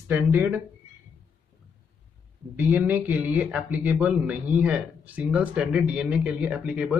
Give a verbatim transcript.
standard DNA के लिए applicable नहीं है, सिंगल स्टैंडर्ड डीएनए के लिए एप्लीकेबल